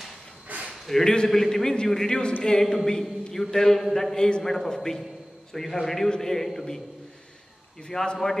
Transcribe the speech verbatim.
Reducibility means you reduce A to B. You tell that A is made up of B. So you have reduced A to B. If you ask what